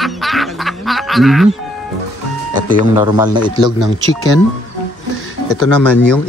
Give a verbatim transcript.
Mm-hmm. Ito yung normal na itlog ng chicken. Ito naman yung